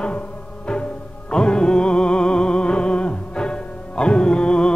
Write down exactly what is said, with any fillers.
Oh, oh, oh.